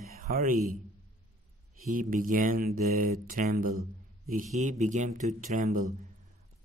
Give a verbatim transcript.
Hurry! He began to tremble. He began to tremble.